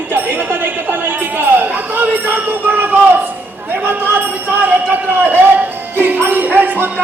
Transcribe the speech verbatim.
देवता देखता नाही की काय आता विचार तू करू नकोस देवताच विचार एकत्र आहेत की काही हे